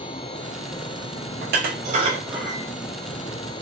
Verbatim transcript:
(no speech)